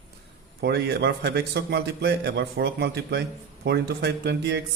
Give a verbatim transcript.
four এবাৰ five x ক multiply এবাৰ four ক multiply four into five twenty x